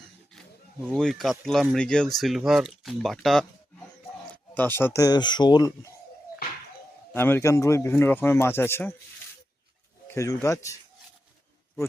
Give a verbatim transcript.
রুই, কাতলা, মৃগেল, সিলভার, বাটা, তার সাথে শোল, আমেরিকান রুই, বিভিন্ন রকমের মাছ আছে। খেজুর গাছ।